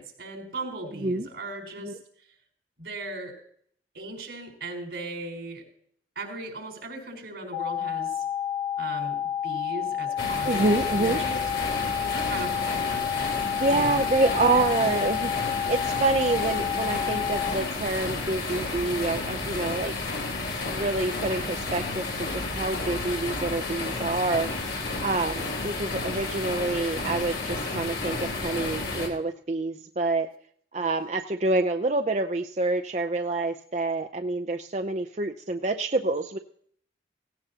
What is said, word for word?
and bumblebees Mhm. are just they're ancient and they every almost every country around the world has, um, bees as part of Mhm, their mhm. culture, which are kind of cool. Yeah, they are. It's funny when when I think of the term "busy bee," I I you know, like, really put in perspective to just how busy these little bees are, um, because originally I would just kinda think of honey, you know, with bees, but, um, after doing a little bit of research, I realized that, I mean, there's so many fruits and vegetables with